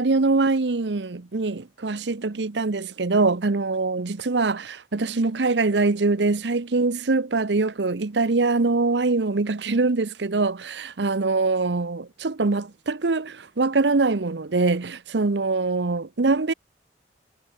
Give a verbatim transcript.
イタリアのワインに詳しいと聞いたんですけど、あの、実は私も海外在住で、最近スーパーでよくイタリアのワインを見かけるんですけど、あの、ちょっと全くわからないもので、その、南米